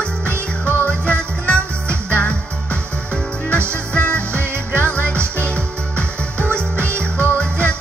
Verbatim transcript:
приходят к нам всегда наши зажигалочки. Пусть приходят